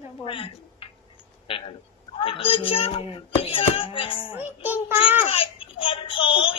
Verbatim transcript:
Good job. Good job. เก่งค่ะ